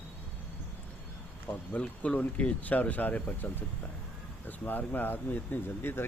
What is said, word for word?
और बिल्कुल उनकी इच्छा अनुसार पर चल सकता है। इस मार्ग में आदमी इतनी जल्दी तरक्की